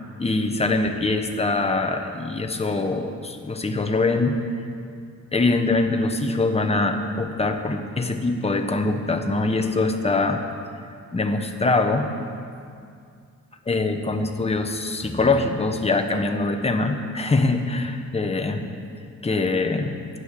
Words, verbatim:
y salen de fiesta y eso los hijos lo ven, evidentemente los hijos van a optar por ese tipo de conductas, ¿no? Y esto está demostrado eh, con estudios psicológicos, ya cambiando de tema, eh, que